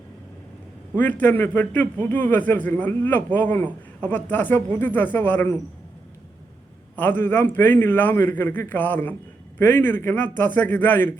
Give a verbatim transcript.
உயிர்த்தன்மை பெற்று புது வெசல்ஸ் நல்லா போகணும். அப்போ தசை புது தசை வரணும். அதுதான் பெயின் இல்லாமல் இருக்கிறதுக்கு காரணம். பெயின் இருக்குன்னா தசைக்கு தான் இருக்குது.